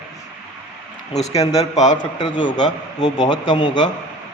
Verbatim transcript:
उसके अंदर power factor जो होगा वो बहुत कम होगा